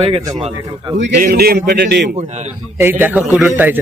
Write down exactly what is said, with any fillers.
হয়ে গেছে মাল। ডিম ডিম পেটে ডিম। এই দেখো কুড়ুরটাই